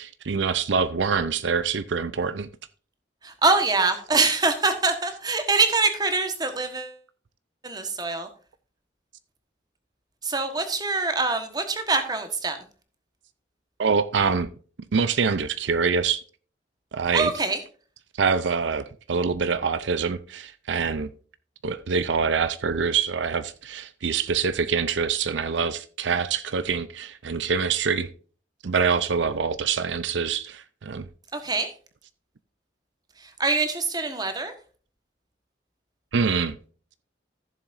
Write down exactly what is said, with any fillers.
You must love worms. They're super important. Oh yeah. Any kind of critters that live in the soil. So what's your um what's your background with STEM? Oh, um, mostly I'm just curious. Oh, I okay. have uh, a little bit of autism and what they call it Asperger's. So I have these specific interests, and I love cats, cooking, and chemistry. But I also love all the sciences. Um, Okay. Are you interested in weather? hmm,